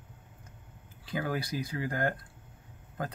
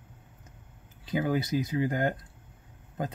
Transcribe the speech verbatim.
Can't really see through that.